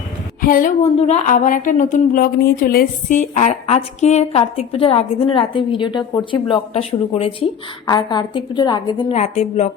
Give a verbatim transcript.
Hello বন্ধুরা, আবার একটা নতুন ব্লগ নিয়ে চলে এসেছি। আর আজকে কার্তিক পূজার আগের দিন রাতে ভিডিওটা করছি, ব্লগটা শুরু করেছি। আর কার্তিক পূজার আগের দিন রাতে ব্লগ